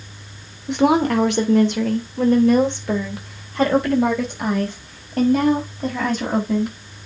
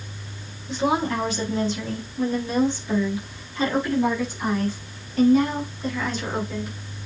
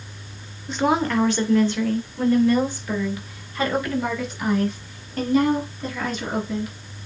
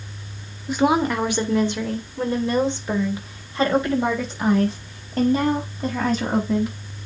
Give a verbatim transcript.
Those long hours of misery, when the mills burned, had opened Margaret's eyes, and now that her eyes were opened,